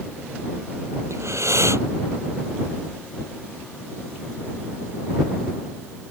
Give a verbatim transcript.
(no speech)